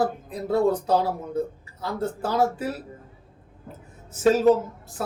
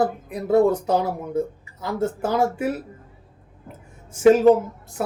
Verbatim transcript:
என்ற ஒரு ஸ்தானம் உண்டு. அந்த ஸ்தானத்தில் செல்வம்